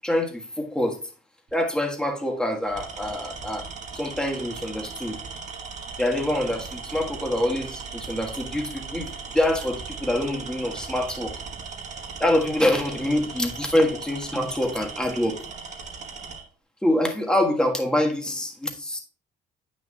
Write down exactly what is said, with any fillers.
trying to be focused. That's why smart workers are, are, are sometimes misunderstood. They are never understood. Smart workers are always misunderstood. Due to people, that's for the people that don't know the meaning of smart work. That's for people that don't know the meaning, the difference between smart work and hard work. So I feel how we can combine this this